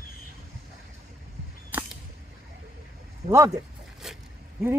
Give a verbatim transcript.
Loved it.